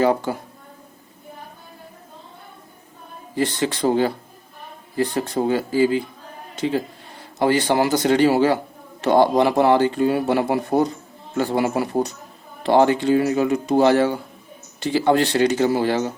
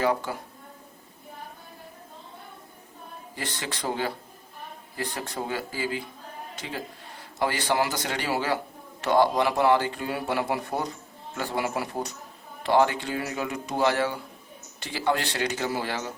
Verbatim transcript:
आपका, ये सिक्स हो गया, ये सिक्स हो गया ए बी, ठीक है। अब ये समांतर श्रेणी हो गया, तो one upon are equivalent one upon four plus one upon four, तो are equivalent equal to to आ जाएगा, ठीक है। अब ये श्रेणी क्रम में हो जाएगा।